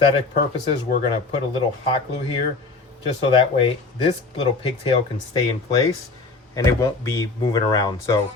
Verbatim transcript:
aesthetic purposes, we're going to put a little hot glue here, just so that way this little pigtail can stay in place and it won't be moving around. So